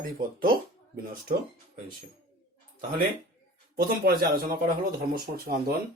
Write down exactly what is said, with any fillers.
আধিপত্য বিনষ্ট হয়েছিল। তাহলে প্রথম পর্যায়ে আলোচনা করা হলো ধর্ম সংস্কার আন্দোলন